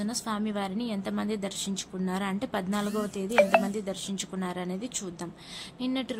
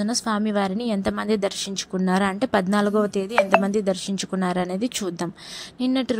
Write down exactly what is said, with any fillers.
స్వామివారిని ఎంతమంది దర్శించుకున్నారు అంటే పద్నాలుగవ తేదీ ఎంతమంది దర్శించుకున్నారు అనేది చూద్దాం. నిన్నటి